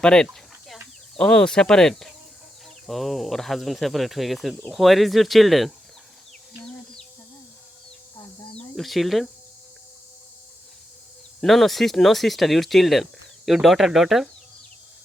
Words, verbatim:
Separate? ও separate. ও ওর husband separate হয়ে গেছে। Where is your children? Your children? No no cis no sister, your children, your daughter daughter